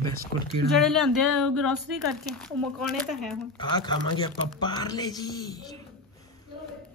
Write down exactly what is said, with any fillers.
Biscuit ਕਿਹੜਾ ਜਿਹੜੇ ਲਿਆਂਦੇ ਆ ਗਰੋਸਰੀ ਕਰਕੇ ਉਹ ਮੁਕਾਉਣੇ ਤਾਂ ਹੈ ਹੁਣ। ਆ ਖਾਵਾਂਗੇ ਆਪਾਂ ਪਾਰਲੇ ਜੀ।